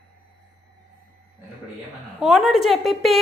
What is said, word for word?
ഓണടി ചേപ്പി